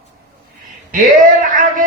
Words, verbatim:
এর আগে